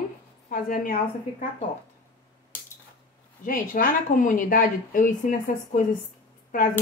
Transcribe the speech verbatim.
fazer a minha alça ficar torta. Gente, lá na comunidade eu ensino essas coisas para as